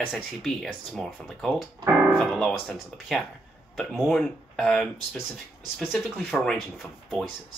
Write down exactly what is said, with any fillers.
S I T B, as it's more often called, for the lower stems of the piano, but more um, specific, specifically for arranging for voices.